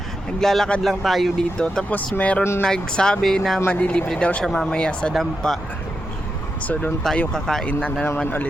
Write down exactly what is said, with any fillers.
Naglalakad lang tayo dito. Tapos meron nagsabi na malilibre daw siya mamaya sa dampa. So doon tayo kakain na naman ulit.